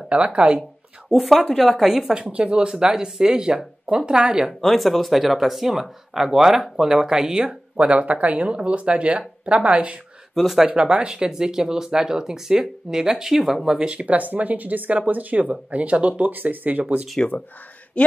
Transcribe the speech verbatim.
ela cai. O fato de ela cair faz com que a velocidade seja contrária. Antes a velocidade era para cima, agora, quando ela caía, quando ela está caindo, a velocidade é para baixo. Velocidade para baixo quer dizer que a velocidade ela tem que ser negativa, uma vez que para cima a gente disse que era positiva. A gente adotou que seja positiva. E